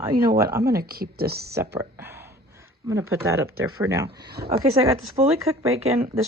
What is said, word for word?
uh, you know what? I'm going to keep this separate. I'm going to put that up there for now. Okay, so I got this fully cooked bacon. This